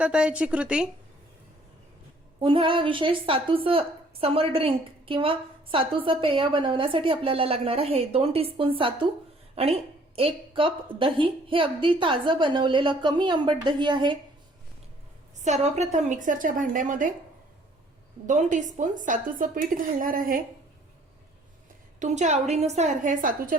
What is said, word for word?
आता याची कृती. उन्हाळा विशेष सातूचं समर ड्रिंक किंवा सातूचं पेय बनवण्यासाठी आपल्याला लागणार आहे दोन टीस्पून सातू आणि एक कप दही. हे अगदी ताजं बनवलेलं कमी आंबट दही आहे. सर्वप्रथम मिक्सरच्या भांड्यामध्ये दोन टीस्पून सातूचं पीठ घालणार आहे. तुमच्या आवडीनुसार हे सातूच्या